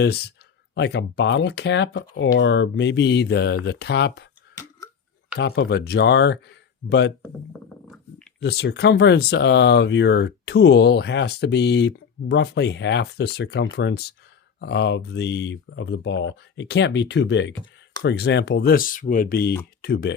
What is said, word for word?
is like a bottle cap or maybe the the top top of a jar, but the circumference of your tool has to be roughly half the circumference of the of the ball. It can't be too big. For example, this would be too big.